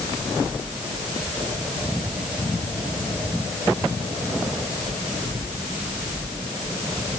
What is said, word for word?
(no speech)